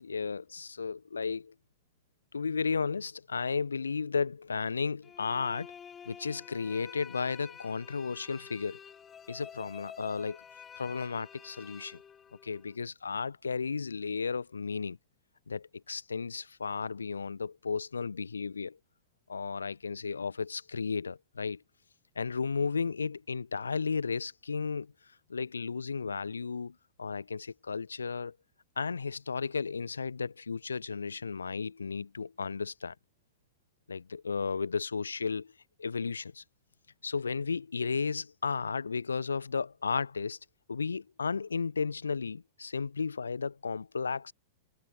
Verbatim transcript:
Yeah, so like, to be very honest, I believe that banning art which is created by the controversial figure is a problem, uh, like problematic solution. Okay, because art carries layer of meaning that extends far beyond the personal behavior, or I can say of its creator, right? And removing it entirely, risking like losing value, or I can say culture and historical insight that future generation might need to understand, like the, uh, with the social evolutions. So when we erase art because of the artist, we unintentionally simplify the complex